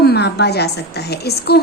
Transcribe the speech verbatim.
मापा जा सकता है। इसको